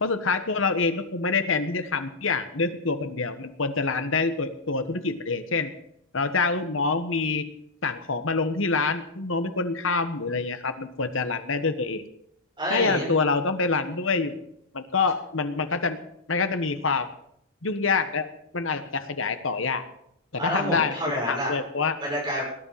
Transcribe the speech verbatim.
ราะสุดท้ายตัวเราเองก็คงไม่ได้แผนที่จะทำทุกอย่างด้วยตัวคนเดียวมันควรจะรันได้ตัวตัวธุรกิจมันเองเช่นเราจ้างลูกน้องมีสั่งของมาลงที่ร้านลูกน้องเป็นคนทำหรืออะไรเงี้ยครับมันควรจะรันได้ด้วยตัวเองถ้าอย่างตัวเราต้องไปรันด้วยมันก็มันมันก็จะมันก็จะมีความยุ่งยากและมันอาจจะขยายต่อยากแต่ถ้าทำได้ทำเลยเพราะว่ามันจะกลาย